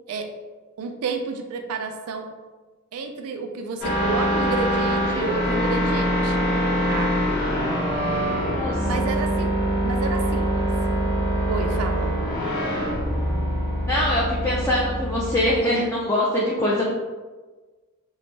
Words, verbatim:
é um tempo de preparação entre o que você coloca o ingrediente e outro ingrediente, tá? Mas era assim, mas era simples. Oi, fala. Não, eu fiquei pensando que você, ele não gosta de coisa